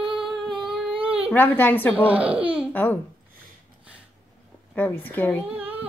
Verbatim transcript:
Rabbit dinosaur bowl. Oh. Very scary.